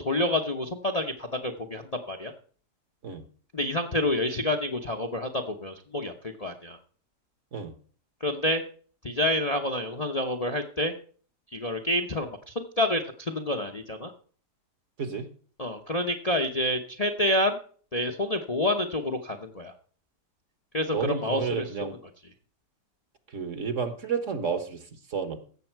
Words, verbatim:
돌려가지고 손바닥이 바닥을 보게 한단 말이야. 응. 근데 이 상태로 열 시간이고 작업을 하다 보면 손목이 아플 거 아니야. 응. 그런데 디자인을 하거나 영상 작업을 할 때 이거를 게임처럼 막 촌각을 다투는 건 아니잖아. 그지? 어, 그러니까 이제 최대한 내 손을 보호하는 쪽으로 가는 거야. 그래서 그런 마우스를 쓰는 거지. 그 일반 플랫한 마우스를 써 너.